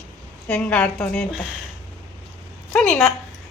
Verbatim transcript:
ಹೆಂಗೆ ಆಡ್ತಾವನೆ ಅಂತ ಸೊ ನೀನು